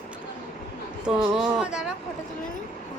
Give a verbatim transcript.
তো